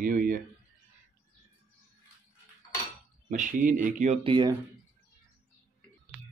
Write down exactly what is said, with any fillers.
ये हुई है। मशीन एक ही होती है।